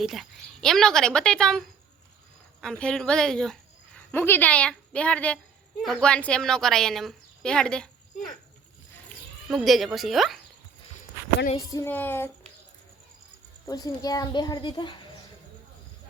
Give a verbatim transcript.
એમ ન કરે, બતાવી તો આમ આમ ફેરવીને બતાવી દેજો. મૂકી દે અહીંયા, બેહાડ દે. ભગવાન છે એમ ન કરાય એને, બેહાડ દે. મૂકી દેજે પછી. હો, ગણેશજીને તુલસીને ક્યાં બેહાડી દીધા.